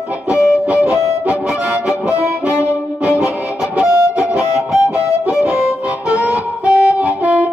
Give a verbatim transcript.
(no speech)